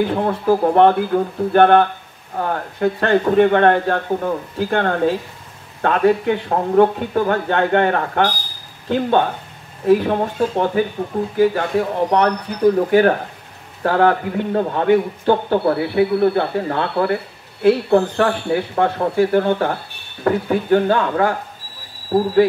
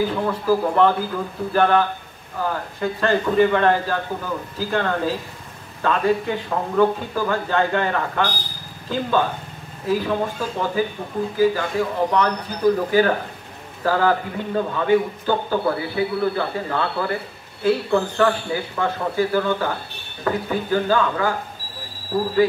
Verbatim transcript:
এই সমস্ত গবাদি জন্তু যারা স্বেচ্ছায় ঘুরে বেড়ায়, যার কোনো ঠিকানা নেই, তাদেরকে সংরক্ষিত জায়গায় রাখা, কিংবা এই সমস্ত পথের পুকুরকে যাতে অবাঞ্ছিত লোকেরা তারা বিভিন্নভাবে উত্তপ্ত করে সেগুলো যাতে না করে, এই কনসাসনেস বা সচেতনতা বৃদ্ধির জন্য আমরা পূর্বে